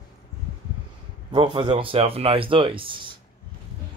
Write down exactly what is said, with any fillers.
Vamos fazer um selfie nós dois?